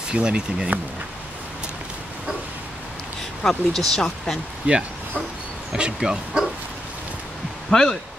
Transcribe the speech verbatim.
feel anything anymore. Probably just shocked then. Yeah, I should go. Pilot!